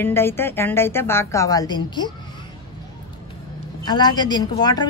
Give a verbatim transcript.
End అయితే end అయితే బాగా కావాలి దీనికి. అలాగే దీనికి వాటర్